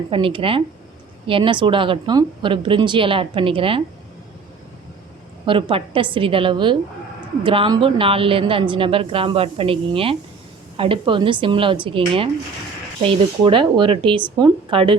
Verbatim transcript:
Add பண்ணிக்கிறேன். எண்ணெய் சூடாகட்டும். ஒரு பிரிஞ்சி இலை ஆட் பண்ணிக்கிறேன். ஒரு பட்டை சிறிதளவு, கிராம்பு நாலுலேருந்து அஞ்சு நபர் கிராம்பு ஆட் பண்ணிக்கிங்க. அடுப்பை வந்து சிம்மில் வச்சுக்கிங்க. இப்போ இது கூட ஒரு டீஸ்பூன் கடுகு